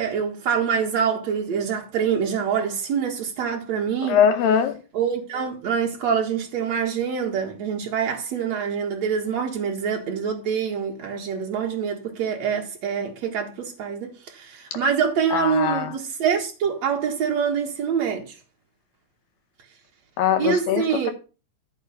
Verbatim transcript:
eu falo mais alto, ele já treme, já olha assim, né, assustado para mim. Uhum. Ou então, lá na escola a gente tem uma agenda, a gente vai e assina na agenda deles, morre de medo, eles odeiam agendas, morre de medo, porque é, é recado para os pais, né? Mas eu tenho ah. aluno do sexto ao terceiro ano do ensino médio. Ah, do e assim, sexto...